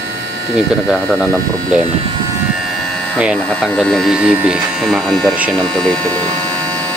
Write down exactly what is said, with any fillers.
tingin ko nagkakaroon na ng problema. Ngayon nakatanggal yung E E B, umaandar siya ng tuloy-tuloy.